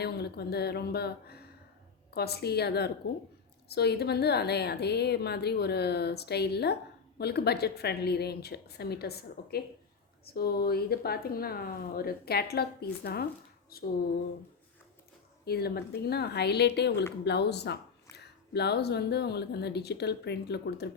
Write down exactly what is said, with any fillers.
உங்களுக்கு வந்து ரொம்ப காஸ்ட்லியாக தான் இருக்கும். ஸோ இது வந்து அதே அதே மாதிரி ஒரு ஸ்டைலில் உங்களுக்கு budget friendly range semi tussar. Okay, so இது பார்த்திங்கன்னா ஒரு கேட்லாக் பீஸ் தான். ஸோ இதில் பார்த்திங்கன்னா ஹைலைட்டே உங்களுக்கு ப்ளவுஸ் தான். ப்ளவுஸ் வந்து உங்களுக்கு அந்த டிஜிட்டல் பிரிண்டில் கொடுத்துருப்பாங்க.